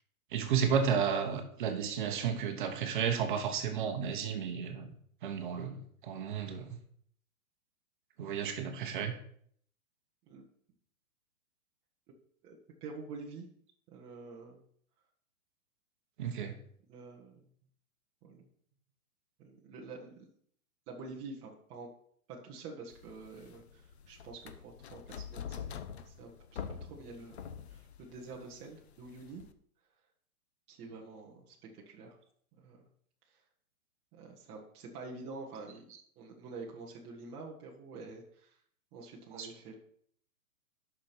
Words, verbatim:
Et du coup, c'est quoi ta la destination que tu as préférée? Enfin, pas forcément en Asie, mais heu, même dans le dans le monde, heu, le voyage que tu as préféré? Heu, P Pérou, Bolivie, heu, OK. le le le la la Bolivie, enfin, pas en pas tout seul parce que, heu, je pense que pour trois quatre semaines, c'est c'est un peu c'est un peu trop, mais il y a le le désert de sel d'Uyuni qui est vraiment spectaculaire. Heu heu, c'est un c'est pas évident, enfin, il on nous, on avait commencé de Lima au Pérou et ensuite on avait fait